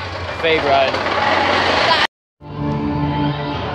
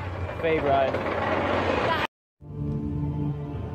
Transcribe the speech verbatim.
Fade ride.